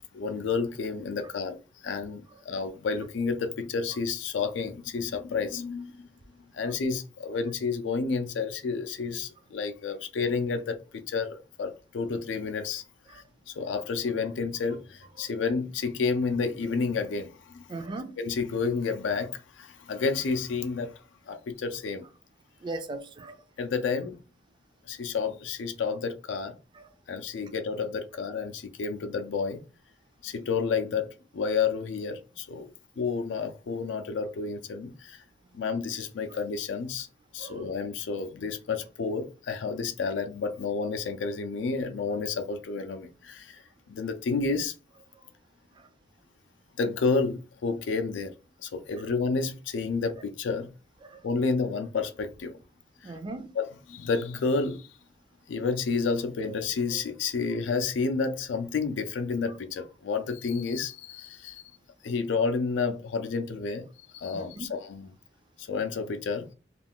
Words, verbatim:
One girl came in the car, and uh, by looking at the picture, she's shocking. She's surprised, and she's when she's going inside, she she's like uh, staring at that picture for two to three minutes. So after she went inside, she went. She came in the evening again. Mm-hmm. When she going back, again she's seeing that uh, picture same. Yes, absolutely. At the time, she stopped. She stopped that car, and she get out of that car, and she came to that boy. She told like that, "Why are you here?" So who not who not allowed to answer me, ma'am. This is my conditions. So I'm so this much poor. I have this talent, but no one is encouraging me. No one is supposed to allow me. Then the thing is, the girl who came there. So everyone is seeing the picture only in the one perspective. Mm-hmm. But that girl, even she is also painter. She, she she has seen that something different in that picture. What the thing is, he drawn in a horizontal way, um, Mm-hmm. some so and so picture.